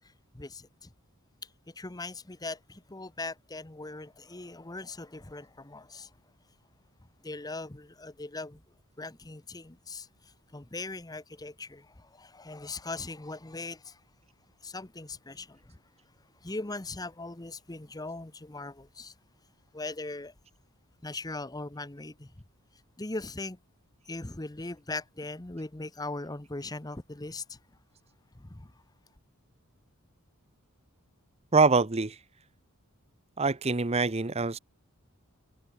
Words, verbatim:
visit. It reminds me that people back then weren't eh, weren't so different from us. They love uh, they love ranking things, comparing architecture, and discussing what made something special. Humans have always been drawn to marvels, whether natural or man-made. Do you think if we lived back then, we'd make our own version of the list? Probably. I can imagine us